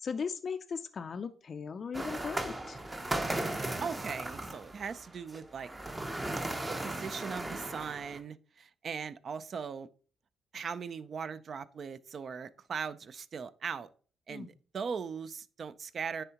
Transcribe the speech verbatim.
So this makes the sky look pale or even burnt. Okay, so it has to do with like the position of the sun and also how many water droplets or clouds are still out. And those don't scatter